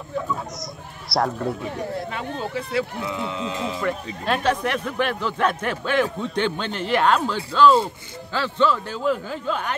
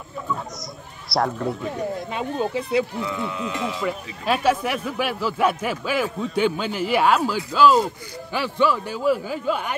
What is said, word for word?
Salbre na wuro ke se pu pu pu pu fre en ka se se gbe do za te gbe ku te mene ye amado en so de wo en yo